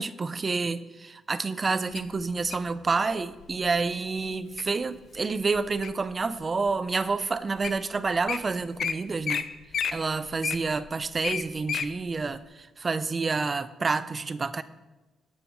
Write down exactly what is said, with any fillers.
porque aqui em casa quem cozinha é só meu pai, e aí veio, ele veio aprendendo com a minha avó. Minha avó, fa- na verdade, trabalhava fazendo comidas, né? Ela fazia pastéis e vendia, fazia pratos de bacalhau.